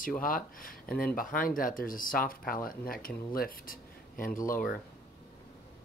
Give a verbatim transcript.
too hot. And then behind that there's a soft pallet, and that can lift and lower.